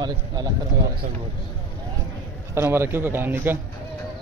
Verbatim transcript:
Assalamualaikum warahmatullahi wabarakatuh. Kita nomor Q ke kanan nikah.